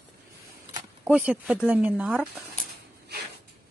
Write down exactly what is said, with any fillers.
Косят под ламинарк.